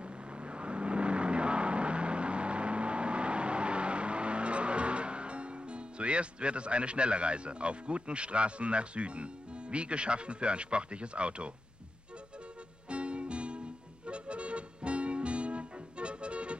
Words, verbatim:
Zuerst wird es eine schnelle Reise auf guten Straßen nach Süden, wie geschaffen für ein sportliches Auto.